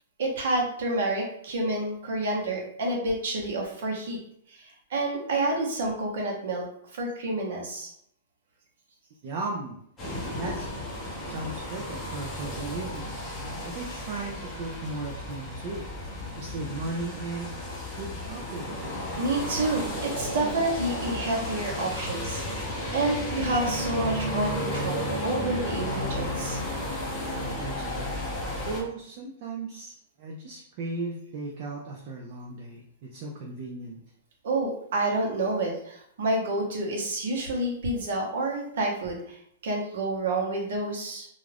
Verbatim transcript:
It had turmeric, cumin, coriander, and a bit chili of for heat. And I added some coconut milk for creaminess. Yum! That sounds perfect for a cozy evening. I've been trying to cook more at home too, to save money and food shopping. Me too. It's definitely the healthier options. And you have so much more control over the ingredients. That's true. Though sometimes I just crave takeout after a long day. It's so convenient. Oh, I don't know it. My go to is usually pizza or Thai food. Can't go wrong with those.